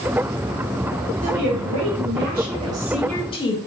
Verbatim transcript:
They're your great national senior team.